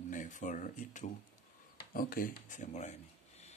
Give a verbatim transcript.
never itu. Oke, saya mulai nih.